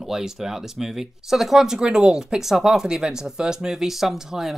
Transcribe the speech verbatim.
ways throughout this movie. So The Crimes of Grindelwald picks up after the events of the first movie, sometime